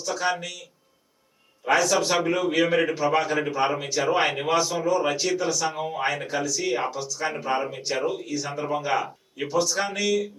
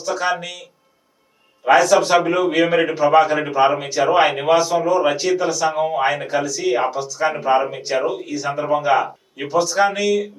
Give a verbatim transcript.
పుస్తకాన్ని రాజ్యసభ సభ్యులు వేమిరెడ్డి ప్రభాకర్ రెడ్డి ప్రారంభించారు. ఆయన నివాసంలో రచయితల సంఘం ఆయన కలిసి ఆ పుస్తకాన్ని ప్రారంభించారు. ఈ సందర్భంగా ఈ పుస్తకాన్ని